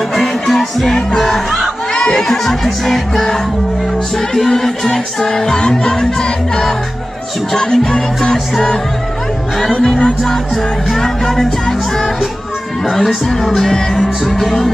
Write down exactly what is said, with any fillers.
Pinky slipper, because I can slipper. Should you the texter, I'm gonna take her. She driving getting faster. I don't need no doctor, I'm gonna text her. Now you're still away, so give